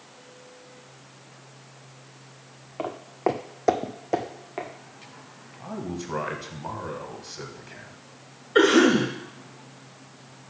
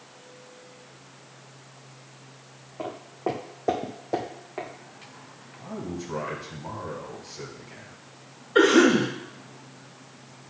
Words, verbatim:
"I will try tomorrow," said the cat.